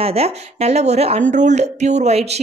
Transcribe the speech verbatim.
நல்ல ஒரு unruled pure white sheet